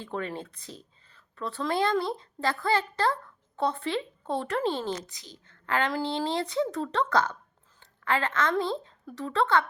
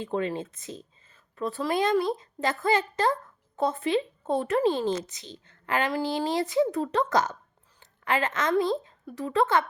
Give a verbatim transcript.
করে নিচ্ছি। প্রথমেই আমি দেখো একটা কফির কৌটো নিয়ে নিয়েছি, আর আমি নিয়ে নিয়েছি দুটো কাপ। আর আমি দুটো কাপ